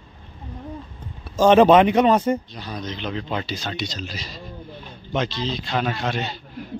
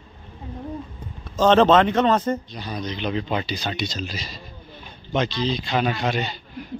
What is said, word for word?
अरे बाहर निकल वहाँ से। यहाँ देख लो अभी पार्टी सार्टी चल रही है, बाकी खाना खा रहे